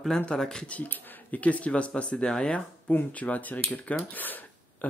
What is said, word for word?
plainte à la critique. Et qu'est-ce qui va se passer derrière? Boum, tu vas attirer quelqu'un.